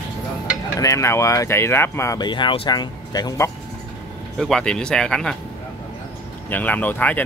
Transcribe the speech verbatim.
Anh em nào chạy Grab mà bị hao xăng, chạy không bóc, cứ qua tìm chiếc xe Khánh ha, nhận làm đồ thái cho